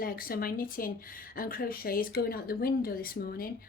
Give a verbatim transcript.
legs, so my knitting and crochet is going out the window this morning.